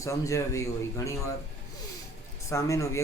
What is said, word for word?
સમજાવી હોય. ઘણીવાર સામેનો વ્યક્તિ